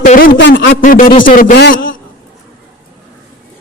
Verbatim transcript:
turunkan aku dari surga